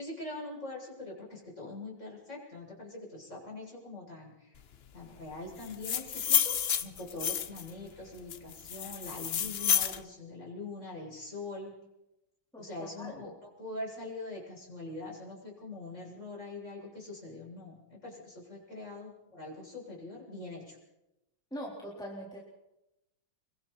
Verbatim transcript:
Yo sí creo en un poder superior porque es que todo es muy perfecto. ¿No te parece que todo está tan hecho como tan, tan real también el chiquito? Con todos los planetas, su ubicación, la luna, la posición de la luna, del sol. O sea, eso no, Total. no pudo haber salido de casualidad, eso no fue como un error ahí de algo que sucedió, no. Me parece que eso fue creado por algo superior, bien hecho. No, totalmente.